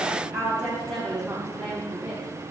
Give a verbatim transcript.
I'll definitely come to them with it.